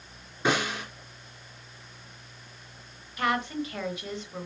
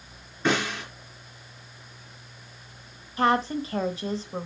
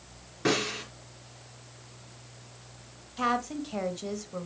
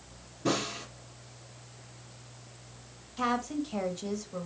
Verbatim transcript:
Cabs and carriages were